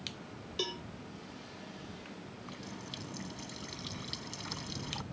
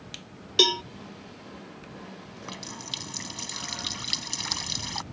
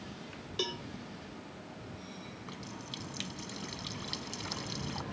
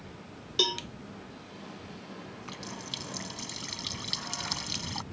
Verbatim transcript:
(no speech)